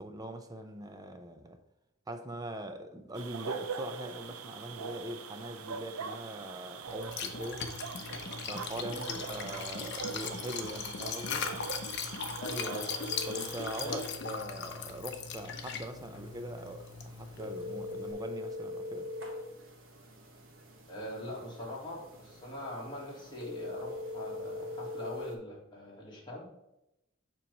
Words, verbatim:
اللي هو مثلا آه، حاسس ان انا قلبي بيدق بسرعه كده لما بسمع اغاني اللي هي ايه الحماس دي اللي هي كلها عنف وكده. فالحوار يعني بيبقى بيبقى حلو يعني فاهم قصدي؟ طب انت عمرك آه، رحت حفله مثلا قبل كده او حفله لم- لمغني مثلا او كده؟ أه لا بصراحة، بس أنا عموما نفسي أروح آه، حفلة أول آه، لشهاب.